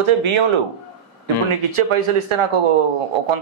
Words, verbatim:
పోతే బియ్యంలో ఇప్పుడు నీకు ఇచ్చే పైసలు ఇస్తే నాకు కొంత